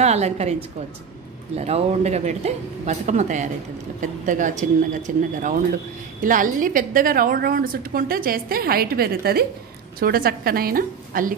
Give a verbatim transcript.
అలంకరించుకోవచ్చు. ఇలా రౌండ్గా పెడితే బతుకమ్మ తయారవుతుంది. ఇలా పెద్దగా చిన్నగా చిన్నగా రౌండ్లు ఇలా అల్లి పెద్దగా రౌండ్ రౌండ్ చుట్టుకుంటే చేస్తే హైట్ పెరుగుతుంది. చూడ చక్కనైన అల్లి